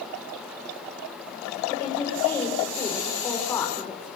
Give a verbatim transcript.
It is made of food or bark.